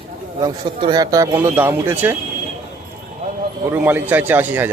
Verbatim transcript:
এবং সত্তর হাজার টাকা পর্যন্ত দাম উঠেছে। গরুর মালিক চাইছে আশি হাজার।